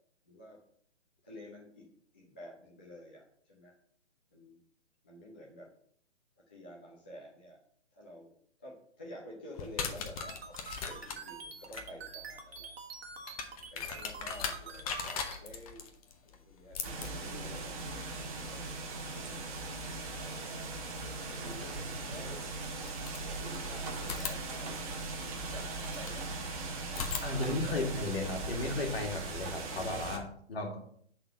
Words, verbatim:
หรือว่าทะเลมันอีกอีกแบบหนึ่งไปเลยอ่ะใช่ไหมมันมันไม่เหมือนแบบพัทยาบางแสนเนี่ยถ้าเราถ้าถ้าอยากไปเที่ยวทะเลแล้วแบบนี้ก็ต้องไปประมาณนั้นแหละไปข้างนอกเลยไปยังไม่เคยไปเลยครับยังไม่เคยไปแบบเลยครับเขาแบบว่าเรา